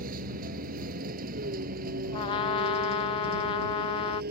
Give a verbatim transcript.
(no speech)